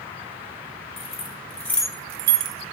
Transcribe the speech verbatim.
(no speech)